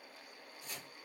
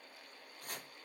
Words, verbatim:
(no speech)